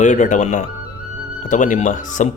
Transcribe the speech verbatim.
ಬಯೋಡಾಟಾವನ್ನು ಅಥವಾ ನಿಮ್ಮ ಸಂಪೂರ್ಣ